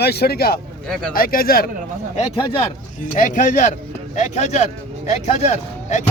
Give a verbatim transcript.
নয়শো টাকা এক হাজার এক হাজার এক হাজার এক হাজার এক হাজার এক